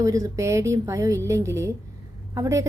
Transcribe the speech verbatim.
ഒരു പേടിയും ഭയവും ഇല്ലെങ്കിൽ അവിടെയൊക്കെ